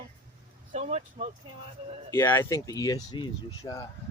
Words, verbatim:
So much smoke came out of it. Yeah, I think the E S C is your shot.